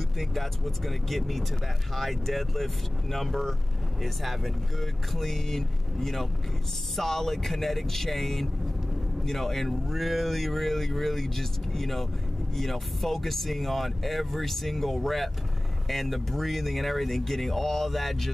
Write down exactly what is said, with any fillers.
think that's what's going to get me to that high deadlift number, is having good, clean, you know, solid kinetic chain, you know, and really, really, really just, you know, you know, focusing on every single rep and the breathing and everything, getting all that just